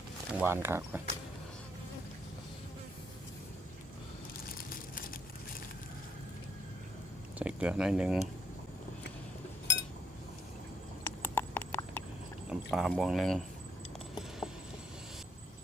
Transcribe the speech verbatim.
หวานคักไปใส่เกลือหน่อยหนึ่งน้ำปลาบวงหนึ่ง